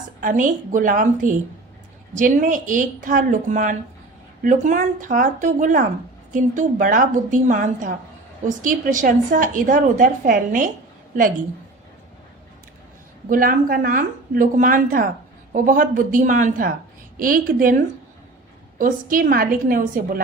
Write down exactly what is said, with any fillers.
अनेक गुलाम थे, जिनमें एक था लुकमान। लुकमान था तो गुलाम, किंतु बड़ा बुद्धिमान था। उसकी प्रशंसा इधर उधर फैलने लगी। गुलाम का नाम लुकमान था, वो बहुत बुद्धिमान था। एक दिन उसके मालिक ने उसे बुलाया।